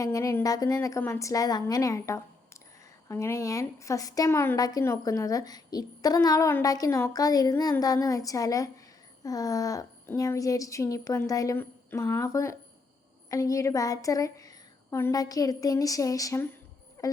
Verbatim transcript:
എങ്ങനെ ഉണ്ടാക്കുന്നതെന്നൊക്കെ മനസ്സിലായത് അങ്ങനെയാണ് കേട്ടോ. അങ്ങനെ ഞാൻ ഫസ്റ്റ് ടൈമാണ് ഉണ്ടാക്കി നോക്കുന്നത്. ഇത്ര നാളും ഉണ്ടാക്കി നോക്കാതിരുന്നത് എന്താണെന്ന് വെച്ചാൽ ഞാൻ വിചാരിച്ചു ഇനിയിപ്പോൾ എന്തായാലും മാവ് അല്ലെങ്കിൽ ഒരു ബാറ്റർ ഉണ്ടാക്കിയെടുത്തതിന് ശേഷം